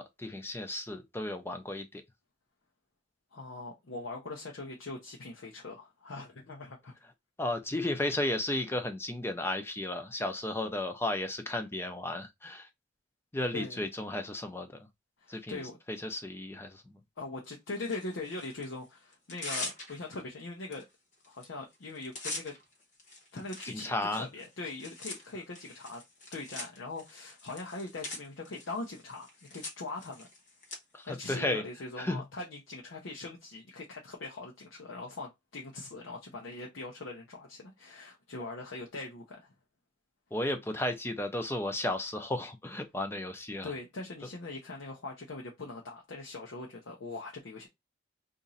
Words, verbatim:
地平线四都有玩过一点。哦，我玩过的赛车也只有极品飞车。哦，极品飞车也是一个很经典的 I P 了。小时候的话也是看别人玩，热力追踪还是什么的，极品飞车十一还是什么？啊，我这对对对对对，热力追踪那个我印象特别深，因为那个好像因为有跟那个他那个剧情特别，对，有可以可以跟警察对战，然后好像还有一代极品飞车可以当警察，你可以抓他们。对，追踪嘛，他你警车还可以升级，你可以开特别好的警车，然后放钉词，然后去把那些飙车的人抓起来，就玩的很有代入感。我也不太记得，都是我小时候玩的游戏了。对，但是你现在一看那个画质根本就不能打，但是小时候觉得哇，这个游戏